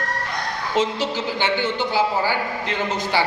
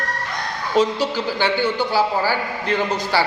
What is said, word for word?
untuk nanti untuk laporan di Rembuk Start.